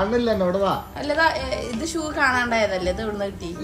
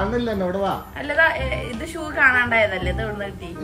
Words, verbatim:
അല്ലതാ ഇത് ഷൂ കാണാണ്ടായതല്ലേ ഇത് ഇവിടുന്ന് കിട്ടി